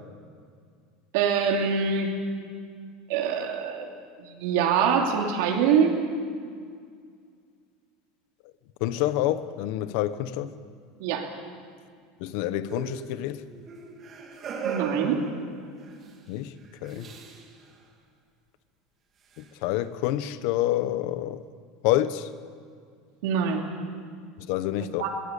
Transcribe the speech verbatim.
Ähm, äh, ja, zum Teil. Kunststoff auch? Dann Metall, Kunststoff? Ja. Ist ein elektronisches Gerät? Nein. Nicht? Okay. Metall, Kunststoff, Holz? Nein. Ist also nicht doch.